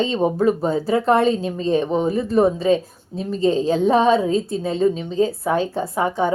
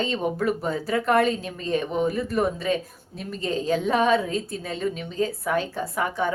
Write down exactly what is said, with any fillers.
ಈ ಒಬ್ಬಳು ಭದ್ರಕಾಳಿ ನಿಮಗೆ ಒಲಿದ್ಲು ಅಂದರೆ ನಿಮಗೆ ಎಲ್ಲ ರೀತಿಯಲ್ಲೂ ನಿಮಗೆ ಸಹಾಯಕ ಸಹಕಾರ